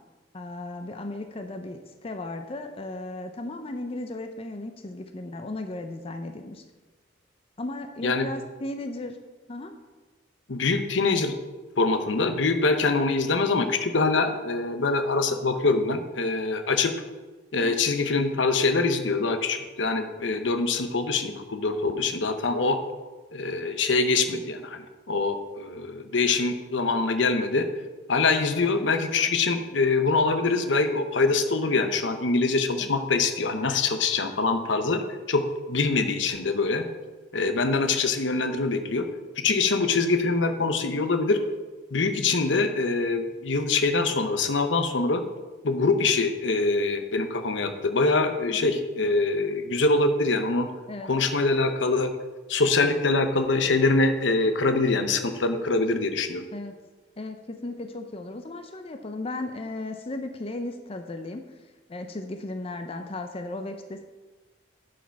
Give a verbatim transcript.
bir Amerika'da bir site vardı. Tamamen İngilizce öğretmene yönelik çizgi filmler. Ona göre dizayn edilmiş. Ama Yani biraz teenager... Aha. Büyük teenager formatında. Büyük belki hani onu izlemez ama küçük hala e, böyle ara sıra bakıyorum ben. E, açıp e, çizgi film tarzı şeyler izliyor. Daha küçük. Yani e, dördüncü sınıf olduğu için, ilkokul dört olduğu için daha tam o e, şeye geçmedi yani. Hani o e, değişim zamanına gelmedi. Hala izliyor. Belki küçük için e, bunu alabiliriz. Belki o faydası da olur yani. Şu an İngilizce çalışmak da istiyor. Hani nasıl çalışacağım falan tarzı. Çok bilmediği için de böyle. E, benden açıkçası yönlendirme bekliyor. Küçük için bu çizgi filmler konusu iyi olabilir. Büyük için de e, yıl şeyden sonra, sınavdan sonra bu grup işi e, benim kafama yattı. Bayağı şey e, güzel olabilir yani. Onun evet. konuşmayla alakalı, sosyallikle alakalı şeylerini e, kırabilir yani. Sıkıntılarını kırabilir diye düşünüyorum. Evet. Evet, kesinlikle çok iyi olur. O zaman şöyle yapalım. Ben e, size bir playlist hazırlayayım. E, çizgi filmlerden tavsiyeler. O web sitesi